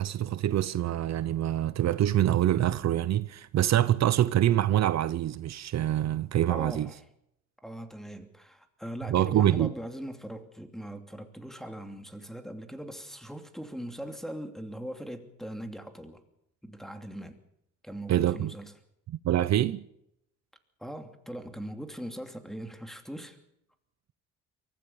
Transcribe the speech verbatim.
حسيته خطير بس ما يعني ما تابعتوش من اوله لاخره يعني. بس انا كنت اقصد كريم محمود عبد العزيز مش آه، كريم عبد العزيز. اه اه تمام. آه لا، اللي هو كريم محمود عبد كوميدي. العزيز ما اتفرجت ما اتفرجتلوش على مسلسلات قبل كده، بس شفته في المسلسل اللي هو فرقة ناجي عطا الله بتاع عادل إمام، كان ايه موجود ده؟ في المسلسل. طلع فيه؟ اه طلع كان موجود في المسلسل، ايه انت ما شفتوش؟